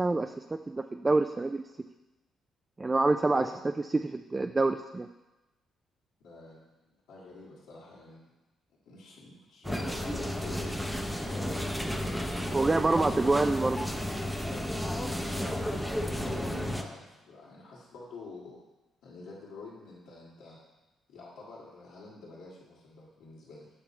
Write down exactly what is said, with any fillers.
اسيستات في الدوري السنه دي للسيتي، يعني هو عامل سبع اسيستات للسيتي في الدوري السنه دي. ده حاجه غريبه الصراحه، يعني مش مش هو جايب اربع تجوان برضه. يعني حاسس برضه يعني غير دي بروين، انت انت يعتبر هالاند بلاش الموسم ده بالنسبه لي.